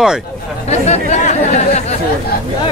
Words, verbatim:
Sorry.